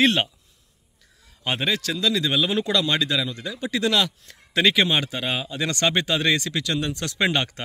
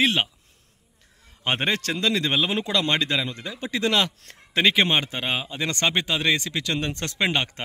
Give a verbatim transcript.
ಇಲ್ಲ. ಆದರೆ ಚಂದನ್ ಇದೆಲ್ಲವನ್ನೂ ಕೂಡ ಮಾಡಿದ್ದಾರೆ ಅನ್ನೋದಿದೆ. ಬಟ್ ಇದನ್ನು ತನಿಖೆ ಮಾಡ್ತಾರಾ, ಅದೇನೋ ಸಾಬೀತಾದರೆ A C P Chandan suspend ಆಗ್ತಾರಾ?